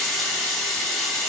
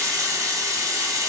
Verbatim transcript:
(no speech)